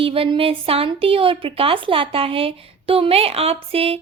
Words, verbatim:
जीवन में शांति और प्रकाश लाता है, तो मैं आपसे